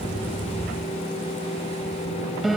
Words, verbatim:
(no speech)